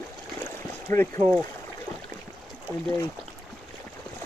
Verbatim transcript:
Pretty cool indeed.